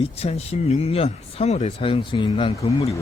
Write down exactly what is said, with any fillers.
이천십육 년 삼월에 사용 승인난 건물이고